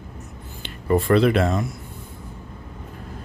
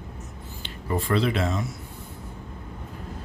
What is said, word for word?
Go further down.